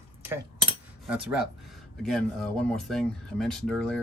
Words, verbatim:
Okay, that's a wrap. Again, uh, one more thing I mentioned earlier.